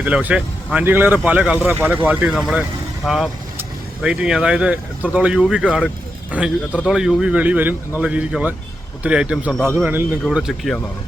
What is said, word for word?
ഇതില്ല. പക്ഷേ anti clear പല കളർ പല ക്വാളിറ്റി നമ്മുടെ റേറ്റിംഗ്, അതായത് എത്രത്തോളം യു വി കാർഡ് എത്രത്തോളം യു വി വെളി വരും എന്നുള്ള രീതിക്കുള്ള ഒത്തിരി ഐറ്റംസ് ഉണ്ട്. അത് വേണമെങ്കിൽ നിങ്ങൾക്ക് ഇവിടെ ചെക്ക് ചെയ്യാവുന്നതാണ്.